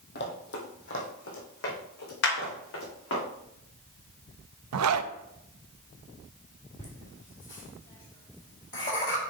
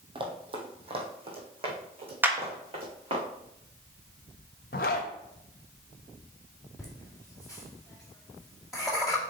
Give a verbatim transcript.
(no speech)